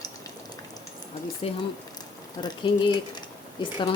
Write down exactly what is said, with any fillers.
अब इसे हम रखेंगे इस तरह